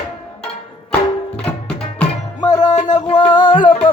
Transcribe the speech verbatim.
مرانه غواړه